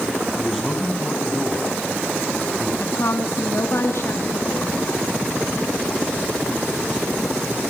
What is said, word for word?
I was looking toward the door. I promise you nobody checked.